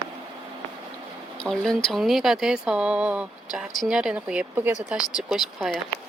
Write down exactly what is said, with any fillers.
얼른 정리가 돼서 쫙 진열해놓고 예쁘게 해서 다시 찍고 싶어요.